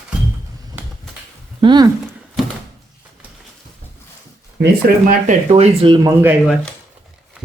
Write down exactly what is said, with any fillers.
હમ મિશ્ર માટે ટોયઝ મંગાવ્યા.